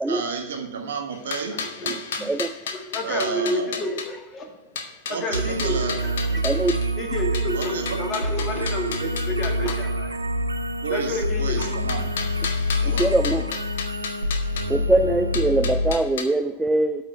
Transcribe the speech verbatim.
Rồi chùm cảm ơn một tí. Tất cả là tiếp tục. Tất cả là tiếp tục. Đi thì tiếp tục. Các bạn các bạn nên làm cái bây giờ bây giờ. Đây là cái gì? Cái đồng một. Bukan itu yang bakal yang ke